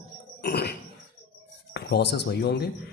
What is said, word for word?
process वही होंगे